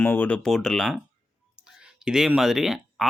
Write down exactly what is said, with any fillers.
நம்ம போட்டுடலாம். இதே மாதிரி